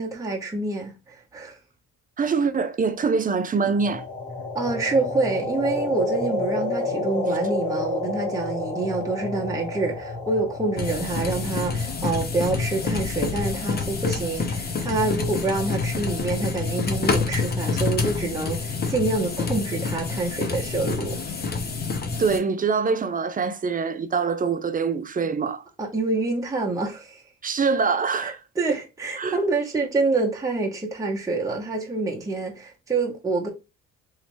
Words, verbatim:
他特爱吃面。他是不是也特别喜欢吃焖面？啊，是会，因为我最近不是让他体重管理嘛，我跟他讲你一定要多吃蛋白质，我有控制着他，让他呃不要吃碳水，但是他说不行，他如果不让他吃米面，他感觉一天没有吃饭，所以我就只能尽量的控制他碳水的摄入。对，你知道为什么山西人一到了中午都得午睡吗？啊，因为晕碳嘛。是的。对，他们是真的太爱吃碳水了，他就是每天就我跟